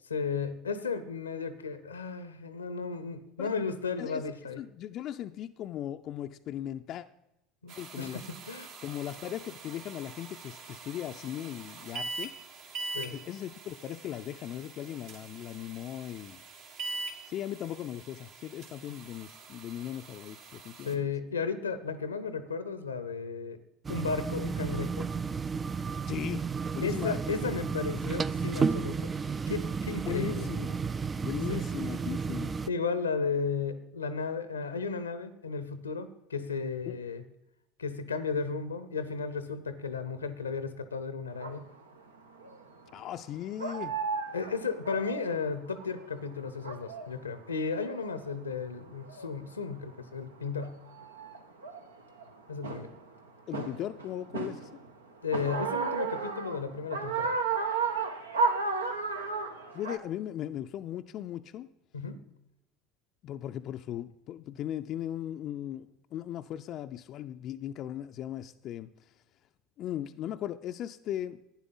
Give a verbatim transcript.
Sí, ese medio que, ay, no, no, no me gustó el Es- es- eso Radify. yo, yo lo sentí como, como experimental, como las, como las tareas que, que dejan a la gente que, que estudia cine y, y arte. e- Sí. Ese es el tipo de tareas que las dejan, ¿no? Es de que alguien la, la- la animó y... Sí, a mí tampoco me gustó esa. Sí, es también de mis, de mis memes favoritos, definitivamente. Sí, y ahorita la que más me recuerdo es la de Un barco y cangrejos. Sí, Esa, buenísima. esa me pareció una película. Qué, qué increíble. Buenísima, buenísima, buenísima. Igual la de la nave, ah, hay una nave en el futuro que se, que se cambia de rumbo y al final resulta que la mujer que la había rescatado era una araña. Ah, sí. E- ese- para mí, eh, top tier capítulos esos dos, yo creo. Y hay uno más, el del Zoom, Zoom creo que es el pintor. Ese también. ¿El de pintor? ¿Cómo, cómo es ese? Eh, es el último capítulo de la primera temporada. Fíjate, a mí me, me- me gustó mucho, mucho, Ujú. por- porque por su, por- tiene, tiene un- un- una, una fuerza visual bi- bien, cabrona, se llama este, mm, no me acuerdo, es este,